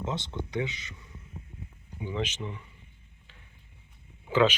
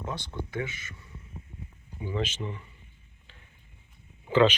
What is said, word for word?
Васко теж значно краще.